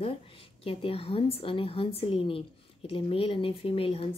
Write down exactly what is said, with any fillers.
ક્યાં ત્યાં હંસ અને હંસલીની એટલે મેલ અને ફિમેલ હંસ